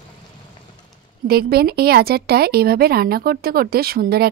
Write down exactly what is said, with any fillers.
দেখবেন এই আচারটা এভাবে রান্না করতে করতে সুন্দর